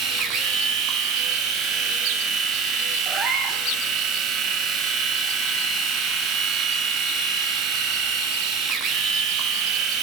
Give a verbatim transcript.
(no speech)